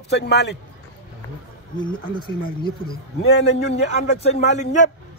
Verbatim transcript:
sëñ Malick ñun ñu ànd ak sëñ Malick ñëpp de nee na ñun ñi ànd ak sëñ Malick ñëpp